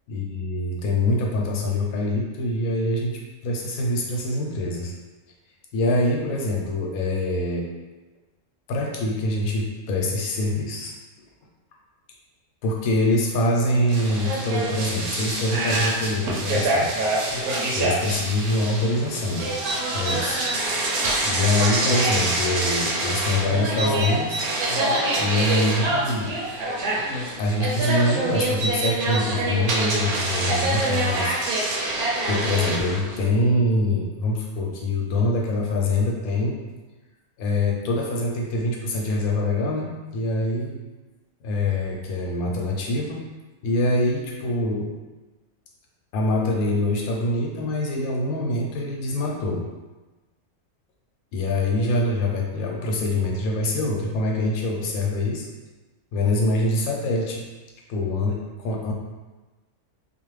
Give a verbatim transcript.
e tem muita plantação de eucalipto e aí a gente presta serviço para essas empresas. E aí, por exemplo, é, para que que a gente presta esses serviços? Porque eles fazem, por exemplo, se eles forem fazer um produto, eles precisam de uma autorização. É, e aí, por exemplo, eles têm várias fazendas e aí a gente precisa de um tudo certinho. Tem, vamos supor que o dono daquela fazenda tem, é, toda fazenda tem que ter vinte por cento de reserva legal, né? E aí, é, que é mata nativa, e aí, tipo, a mata dele hoje está bonita, mas ele, em algum momento ele desmatou. E aí já, já, vai, já o procedimento já vai ser outro. Como é que a gente observa isso? Vendo as imagens de satélite. Tipo,